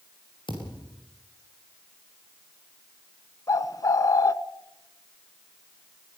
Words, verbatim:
(no speech)